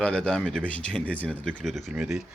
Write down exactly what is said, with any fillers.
Hala devam ediyor. Beşinci ayındayız, yine de dökülüyor, dökülmüyor değil.